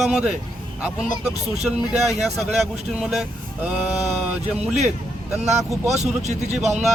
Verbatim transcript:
मध्ये आपण बघतो सोशल मीडिया ह्या सगळ्या गोष्टींमुळे जे मुली आहेत त्यांना खूप असुरक्षिततेची भावना